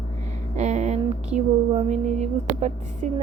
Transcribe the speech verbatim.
And কী বলবো আমি নিজে বুঝতে পারতেছি না।